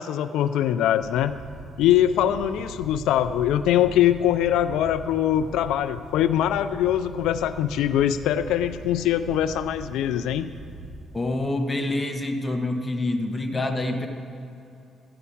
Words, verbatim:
essas oportunidades, né? E falando nisso, Gustavo, eu tenho que correr agora para o trabalho. Foi maravilhoso conversar contigo. Eu espero que a gente consiga conversar mais vezes, hein? Ô, beleza, Heitor, meu querido. Obrigado aí.